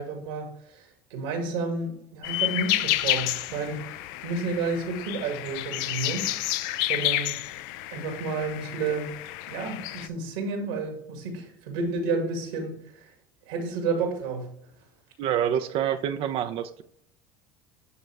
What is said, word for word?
Einfach mal gemeinsam ja, einfach mitbekommen. Ich meine, wir müssen ja gar nicht so viel Alkohol konsumieren, sondern einfach mal ein bisschen, ja, ein bisschen singen, weil Musik verbindet ja ein bisschen. Hättest du da Bock drauf? Ja, das können wir auf jeden Fall machen. Das